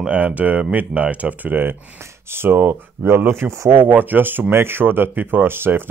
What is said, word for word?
and uh, midnight of today. So we are looking forward just to make sure that people are safe.